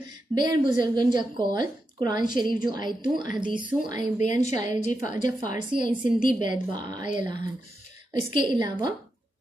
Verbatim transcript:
ॿियनि बुज़ुर्गनि जा कॉल क़ुरान शरीफ़ जूं आयतूं हदीसूं ऐं ॿियनि शाइर जी जा फ़ारसी ऐं सिंधी बैदि आयल आहिनि। इसके अलावा